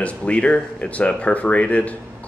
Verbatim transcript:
This bleeder, it's a perforated